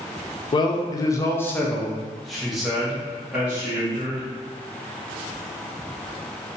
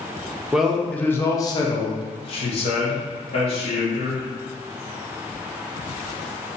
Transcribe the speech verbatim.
"Well, it is all settled," she said, as she entered.